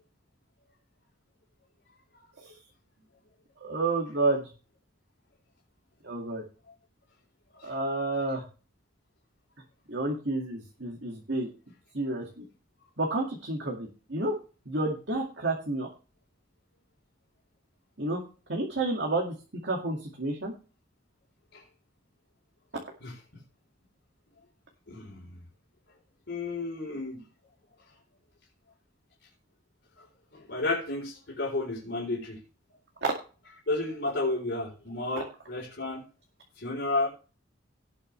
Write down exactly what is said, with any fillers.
Oh God. Oh God. Uh, your own case is, is, is big, seriously. But come to think of it, you know, your dad cracked me up. You know, can you tell him about the speakerphone situation? Hmm. My dad thinks speakerphone is mandatory. Doesn't matter where we are, mall, restaurant, funeral.